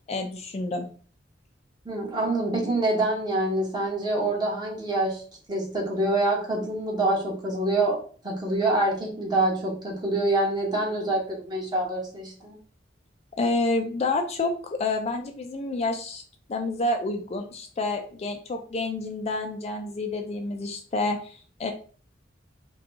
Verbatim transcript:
eee, düşündüm. Hımm, anladım. Peki neden yani? Sence orada hangi yaş kitlesi takılıyor veya kadın mı daha çok katılıyor takılıyor, erkek mi daha çok takılıyor? Yani neden özellikle bu mecraları seçtin? Eee, daha çok, eee, bence bizim yaş kitlemize uygun, işte, gen çok gencinden Gen Z dediğimiz, işte, e